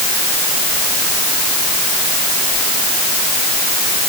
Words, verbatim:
(no speech)